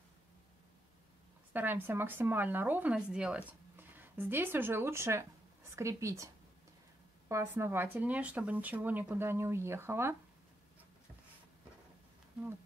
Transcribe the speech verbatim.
Стараемся максимально ровно сделать. Здесь уже лучше скрепить поосновательнее, чтобы ничего никуда не уехало. Вот